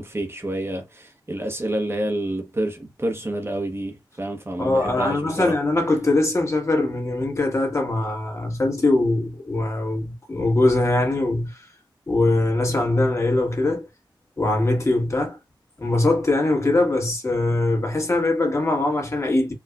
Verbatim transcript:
فيك شوية، الأسئلة اللي هي البيرسونال قوي دي، فاهم؟ فما اه انا أنا بحبهاش مثلا يعني بصراحة. انا كنت لسه مسافر من يومين كده تلاتة مع خالتي و... و... وجوزها يعني و... وناس عندها من العيلة وكده وعمتي وبتاع. انبسطت يعني وكده، بس آه، بحس ان انا بقيت بتجمع معاهم عشان العيد.